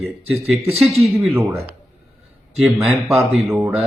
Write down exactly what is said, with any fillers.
ਜੇ ਕਿਸੇ ਚੀਜ਼ ਦੀ ਵੀ ਲੋੜ ਹੈ, ਜੇ ਮੈਨ ਪਾਵਰ ਦੀ ਲੋੜ ਹੈ,